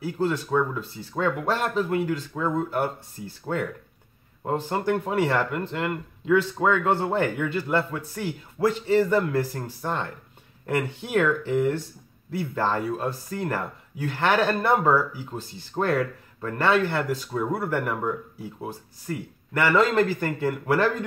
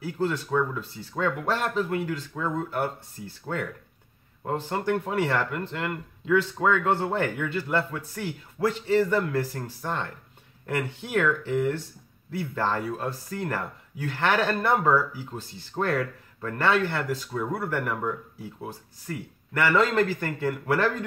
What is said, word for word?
equals the square root of c squared. But what happens when you do the square root of c squared? Well, something funny happens and your square goes away. You're just left with c, which is the missing side. And here is the value of c now. You had a number equals c squared, but now you have the square root of that number equals c. Now I know you may be thinking, whenever you do